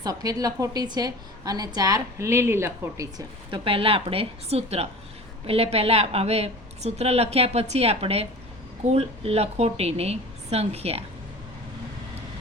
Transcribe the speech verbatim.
સફેદ લખોટી છે અને ચાર લીલી લખોટી છે. તો પહેલાં આપણે સૂત્ર એટલે પહેલાં હવે સૂત્ર લખ્યા પછી આપણે કુલ લખોટીની સંખ્યા